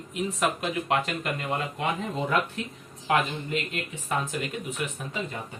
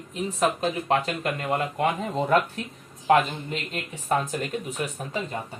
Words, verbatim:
इन सब का जो पाचन करने वाला कौन है, वो रक्त ही पाचन एक स्थान से लेकर दूसरे स्थान तक जाता है।